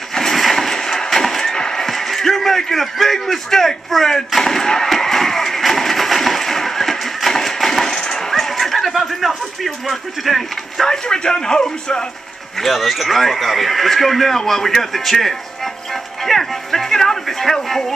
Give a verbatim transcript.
You're making a big mistake, friend! I've had about enough of field work for today. Time to return home, sir. Yeah, let's get the right. fuck out of here. Let's go now while we got the chance. Yeah, let's get out of this hellhole.